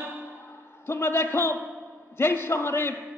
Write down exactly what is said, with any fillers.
তোমরা দেখো যেই শহরে